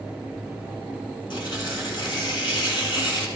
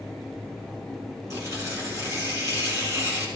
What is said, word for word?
(no speech)